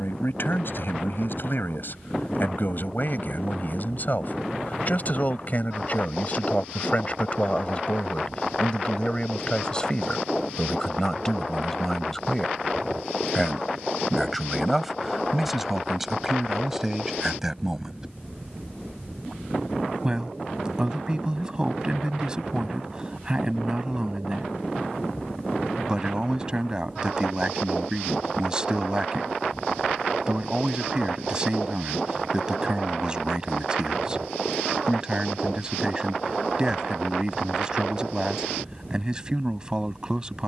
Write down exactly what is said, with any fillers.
returns to him when he is delirious, and goes away again when he is himself, just as old Canada Joe used to talk the French patois of his boyhood in the delirium of typhus fever, though he could not do it when his mind was clear. And, naturally enough, Missus Hawkins appeared on the stage at that moment. Well, other people have hoped and been disappointed. I am not alone in that. But it always turned out that the lacking ingredient was still lacking, though it always appeared at the same time that the Colonel was right on its heels. Retirement and dissipation, death had relieved him of his troubles at last, and his funeral followed close upon